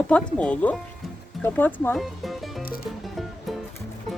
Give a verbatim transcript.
Kapatma oğlum. Kapatma.